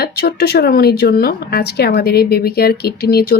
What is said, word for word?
ছোট্ট সোনামণির জন্য আজকে আমাদের এই বেবি কেয়ার কিটটি নিয়ে চলে